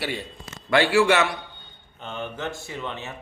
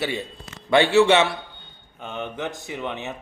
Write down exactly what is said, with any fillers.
કરીએ. ભાઈ કયું ગામ? ગઢ શિરવાણિયા